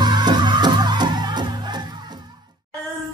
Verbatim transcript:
(no speech)